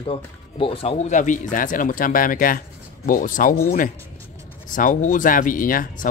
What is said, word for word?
thôi. Bộ sáu hũ gia vị giá sẽ là một trăm ba mươi k. Bộ sáu hũ này. sáu hũ gia vị nhá.